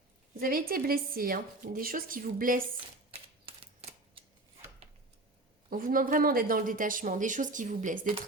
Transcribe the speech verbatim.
Vous avez été blessé, hein. Il y a des choses qui vous blessent. On vous demande vraiment d'être dans le détachement, des choses qui vous blessent, d'être